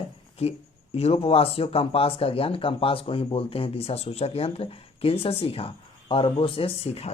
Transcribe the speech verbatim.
कि यूरोप वासियों कंपास का ज्ञान, कंपास को ही बोलते हैं दिशा सूचक यंत्र, किनसे सीखा? अरबों से सीखा